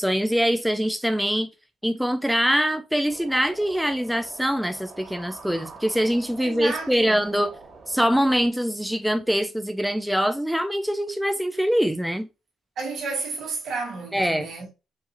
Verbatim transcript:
sonhos. E é isso, a gente também encontrar felicidade e realização nessas pequenas coisas. Porque se a gente viver Exato. esperando só momentos gigantescos e grandiosos, realmente a gente vai ser infeliz, né? A gente vai se frustrar muito, É. né?